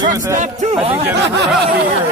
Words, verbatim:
Truck stop too. I think